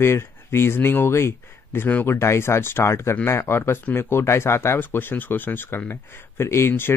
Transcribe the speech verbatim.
फिर रीजनिंग हो गई जिसमें मेरे को डाइस आज स्टार्ट करना है और बस मेरे को डाइस आता है, बस क्वेश्चंस क्वेश्चंस करना है। फिर एंशिएंट